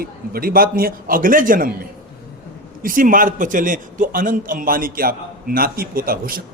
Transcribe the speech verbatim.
बड़ी बात नहीं है, अगले जन्म में इसी मार्ग पर चलें तो अनंत अंबानी के आप नाती पोता हो सकते हैं।